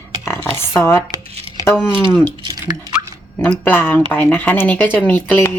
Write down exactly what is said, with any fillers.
ซอสต้มน้ำปลาลงไปนะคะในนี้ก็จะมีเกลื